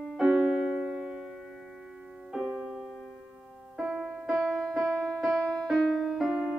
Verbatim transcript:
(no speech)